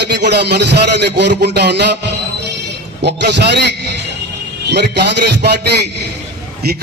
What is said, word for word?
కూడా మనసారా నేను కోరుకుంటా ఉన్నా. ఒక్కసారి మరి కాంగ్రెస్ పార్టీ